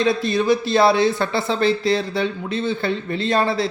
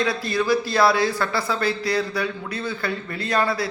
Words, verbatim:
இரண்டாயிரத்தி இருபத்தி ஆறு சட்டசபை தேர்தல் முடிவுகள் வெளியானதை